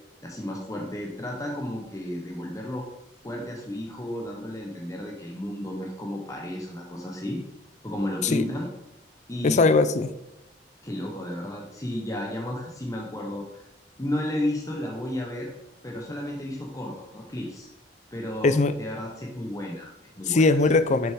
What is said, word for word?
así más fuerte, trata como que de volverlo fuerte a su hijo, dándole a entender de que el mundo no es como parece, una cosa así, o como lo Sí, pintan. es algo Y así. qué loco, de verdad. Sí, ya, ya más, sí me acuerdo. No la he visto, la voy a ver, pero solamente he visto cortos, ¿no? Clips. Es Pero de muy, verdad sí es muy buena, es muy sí, es buena, muy sí. recomendable.